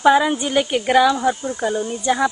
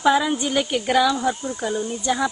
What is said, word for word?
पारन जिले के ग्राम हरपुर कॉलोनी, जहां